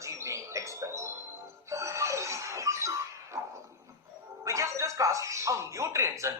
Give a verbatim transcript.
being expelled. We just discussed how nutrients and